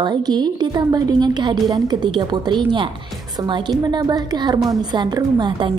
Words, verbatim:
Lagi ditambah dengan kehadiran ketiga putrinya, semakin menambah keharmonisan rumah tangga.